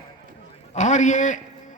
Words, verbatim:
और ये